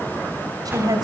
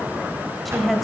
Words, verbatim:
She had